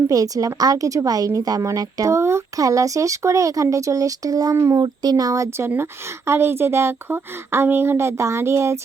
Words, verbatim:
পেয়েছিলাম, আর কিছু পাইনি তেমন একটা। তো খেলা শেষ করে এখানটায় চলে এসেছিলাম মূর্তি নেওয়ার জন্য। আর এই যে দেখো আমি এখানটায় দাঁড়িয়ে আছি,